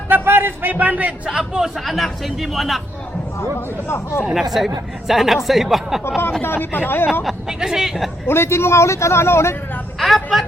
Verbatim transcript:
Na Paris five hundred sa apo, sa anak, sa hindi mo anak. Sa anak sa iba. Sa anak sa iba. Papa, ang dami pala. Ayan, no? Kasi ulitin mo nga ulit. Ano, ano ulit? Apat